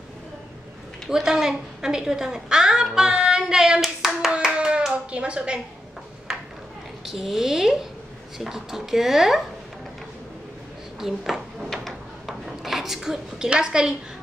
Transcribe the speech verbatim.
Dua tangan. Ambil dua tangan. Ah, pandai ambil semua. Okey, masukkan. Okey. Segitiga. Segi empat. That's good. Okey, last kali.